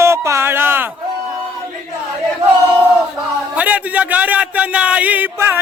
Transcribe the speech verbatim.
गोपाळा, अरे तुझ्या घरात नाही